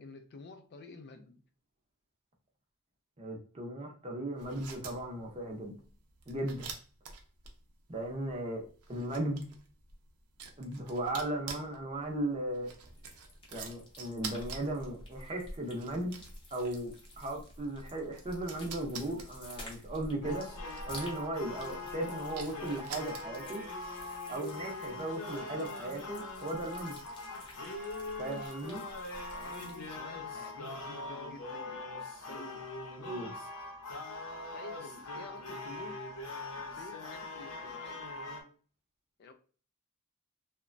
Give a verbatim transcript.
إن الطموح طريق المجد. الطموح طريق المجد طبعا واقعي جدا جدا، لأن المجد هو أعلى نوع من أنواع يعني إن البني آدم يحس بالمجد، أو الإحساس بالمجد والغرور. أنا مش قصدي كده، قصدي إن هو يبقى شايف إن هو وصل لحاجة في حياته، أو الناس شايفاه وصل لحاجة في حياته، هو ده المجد. فاهم قصدي؟